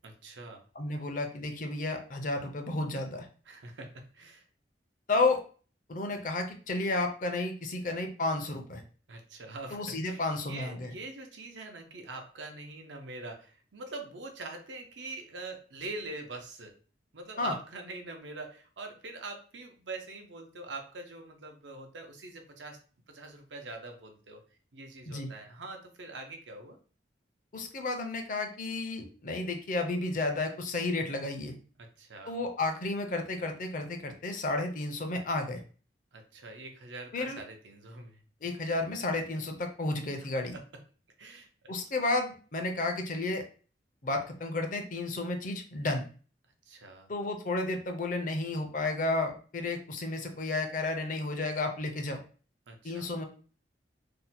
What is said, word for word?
अच्छा। हमने बोला कि देखिए भैया हज़ार रुपए बहुत ज़्यादा है। तो उन्होंने कहा कि चलिए आपका नहीं, किसी का नहीं पाँच सौ रुपए अच्छा, तो वो अब सीधे पाँच सौ में ये आ गए। ये जो चीज़ है ना कि आपका नहीं ना मेरा, मतलब वो चाहते हैं कि अ, ले ले बस, मतलब हाँ, आपका नहीं ना मेरा। और फिर आप भी वैसे ही बोलते हो, आपका जो मतलब होता है उसी से पचास पचास रुपया ज़्यादा बोलते हो, ये चीज़ जी। होता है। हाँ, तो फिर आगे क्या हुआ? उसके बाद हमने कहा कि नहीं देखिए अभी भी ज़्यादा है, कुछ सही रेट लगाइए। अच्छा, तो वो आखिरी में करते-करते, करते-करते साढ़े तीन सौ में आ गए। अच्छा एक हज़ार का फिर साढ़े तीन सौ में। एक हज़ार में साढ़े तीन सौ तक पहुँच गई थी गाड़ी। उसके बाद मैंने कहा कि चलिए बात खत्म करते हैं, तीन सौ में चीज़ डन। अच्छा, तो वो थोड़ी देर तक बोले नहीं हो पाएगा, फिर एक उसी में से कोई आया कह रहा है, "अरे नहीं हो जाएगा, आप लेके जाओ।" अच्छा, तीन सौ में